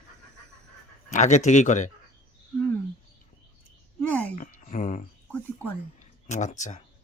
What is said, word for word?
আগে থেকেই করে? হুম হুম আচ্ছা।